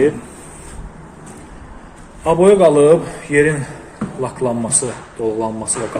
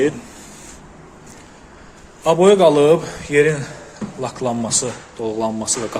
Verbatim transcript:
Aboya qalıb, yerin laklanması, dolğulanması və